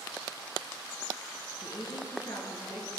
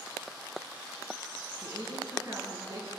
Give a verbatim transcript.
The Asian two thousand six